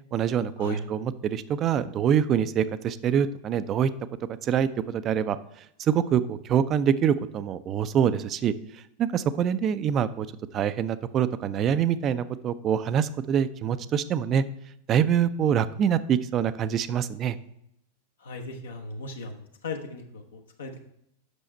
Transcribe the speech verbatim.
同じような後遺症を持っている人がどういうふうに生活してるとかね、どういったことが辛いっていうことであれば、すごくこう共感できることも多そうですし、なんかそこでね、今こうちょっと大変なところとか悩みみたいなことをこう話すことで気持ちとしてもね、だいぶこう楽になっていきそうな感じしますね。はい、ぜひあの、もしあの、使えるテクニックがこう使える